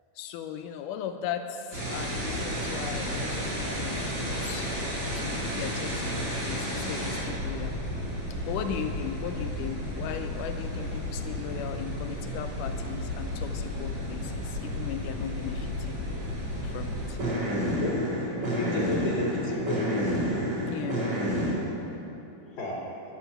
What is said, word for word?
So, you know, all of that are the reasons why they're just loyal. But what do you think? What do you think? Why why do you think people stay loyal in political parties and toxic workplaces even when they are not benefiting from it? Yeah.